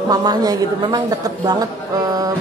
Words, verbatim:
mamahnya gitu. Memang deket banget. Uh,